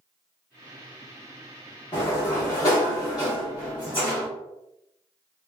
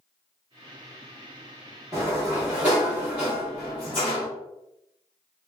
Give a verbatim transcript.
(no speech)